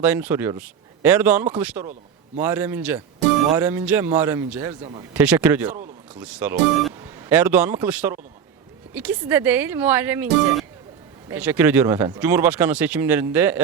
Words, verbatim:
adayını soruyoruz. Erdoğan mı Kılıçdaroğlu mu? Muharrem İnce. Muharrem İnce, Muharrem İnce her zaman. Teşekkür ediyorum. Kılıçdaroğlu. Erdoğan mı Kılıçdaroğlu mu? İkisi de değil, Muharrem İnce. Teşekkür ediyorum efendim. Cumhurbaşkanlığı seçimlerinde